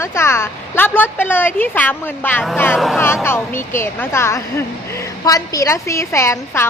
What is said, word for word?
จ้ะรับรถไปเลยที่ สามหมื่น บาทจ้ะลูกค้าเก่ามีเกรดนะจ้ะผ่อนปีละ สี่แสนสาม